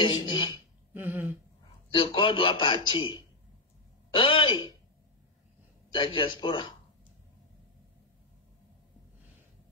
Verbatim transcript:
The God wa party. Hey, the diaspora.